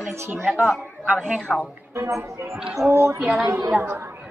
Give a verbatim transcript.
ในชิ้นแล้วก็เอาไปให้เขาโอ้สีอะไรดีอ่ะ